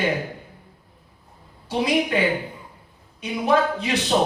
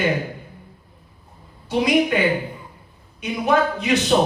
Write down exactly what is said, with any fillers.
committed in what you sow.